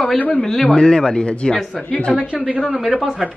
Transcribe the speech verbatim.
Available मिलने वाली मिलने वाली है। जी हाँ, ये कलेक्शन देख रहे हो ना मेरे पास हट